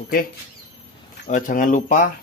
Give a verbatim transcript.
Oke, uh, jangan lupa